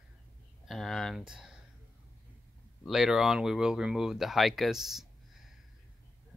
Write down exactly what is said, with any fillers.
and later on we will remove the Hicas